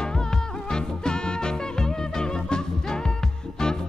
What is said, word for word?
(no speech)